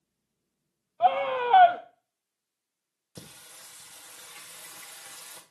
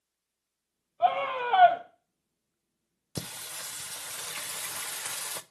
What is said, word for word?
(no speech)